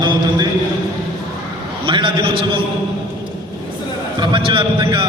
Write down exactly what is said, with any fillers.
అవుతుంది. మహిళా దినోత్సవం ప్రపంచవ్యాప్తంగా